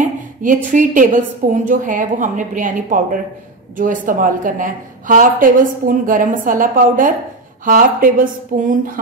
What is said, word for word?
ये three table spoon जो है वो हमने बिरयानी पाउडर जो इस्तेमाल करना है। हाफ टेबल स्पून गरम मसाला पाउडर, हाफ टेबल स्पून